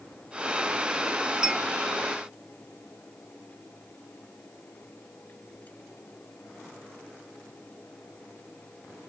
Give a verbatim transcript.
(no speech)